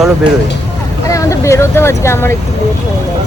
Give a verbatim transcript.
চলো বেরোই। আরে আমাদের বেরোতেও আজকে আমার একটু লেট হয়ে গেছে।